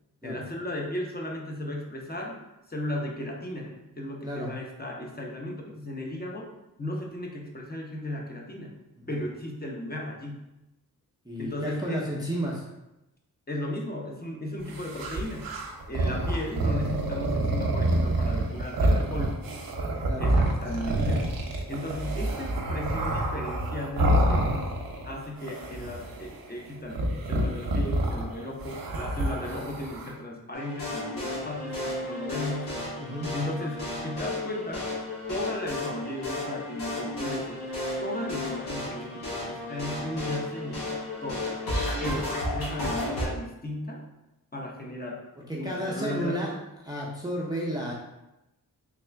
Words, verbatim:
De la célula de piel solamente se va a expresar células de queratina, que es lo que te da Claro. esta, este aislamiento. Entonces, en el hígado no se tiene que expresar el gen de la queratina, pero existe el lugar allí. ¿Y qué hay Entonces, con las es, enzimas? es lo mismo, es un, es un tipo de proteína. En la piel no necesitamos enzimas, por ejemplo, para depurar el alcohol. Esa que está en el hígado. Entonces, esta expresión diferencial hace que en las, eh, existan células del piel, células del ojo, las células del ojo tienen que ser transparentes, entonces, si te das cuenta, toda la información está aquí, toda la información está en una célula, toda, es una manera distinta para generar. Porque cada célula absorbe la